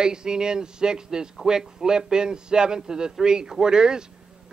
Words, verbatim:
Racing in sixth is Quick Flip in seventh to the three quarters.